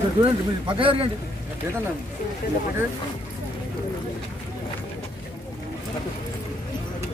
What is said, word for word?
చూడండి మీరు పక్క జరగండి ఏదన్నా పక్క